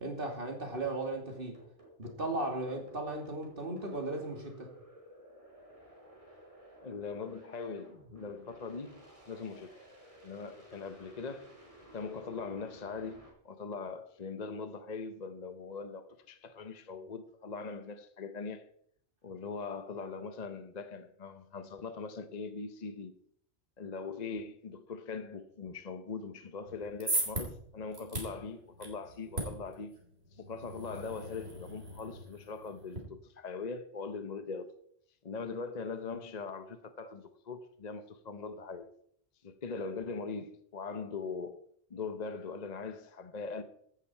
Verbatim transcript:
انت ح- انت حاليا الوضع اللي انت فيه بتطلع بتطلع انت منت- منتج ولا لازم روشته؟ المضاد الحيوي للفترة دي لازم مشط. إنما كان قبل كده كان ممكن أطلع من نفسي عادي، وأطلع في إمداد مضاد حيوي، لو لو طفل شتى كمان مش موجود أطلع أنا من نفسي حاجة تانية. واللي هو أطلع لو مثلا ده كان هنصنفها مثلا A B C D. لو A الدكتور كاتبه ومش موجود ومش متوفر الأيام ديت في مصر، أنا ممكن أطلع B وأطلع C وأطلع D. ممكن أصلا أطلع دواء ثالث في العموم خالص ملوش علاقة بالضغوط الحيوية وأقول للمريض ياخده. إنما دلوقتي أنا لازم أمشي على الروشتة بتاعت الدكتور اللي هي مكتوب فيها مضاد حيوي. غير كده لو جالي مريض وعنده دور برد وقال لي أنا عايز حباية قلب